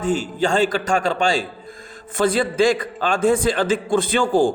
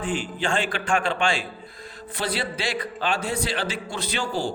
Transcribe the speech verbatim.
ही यहाँ इकट्ठा कर पाए। फजीयत देख आधे से अधिक कुर्सियों को